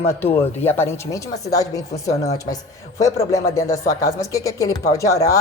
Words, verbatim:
todo, e aparentemente uma cidade bem funcionante, mas foi problema dentro da sua casa, mas o que é aquele pau de arara?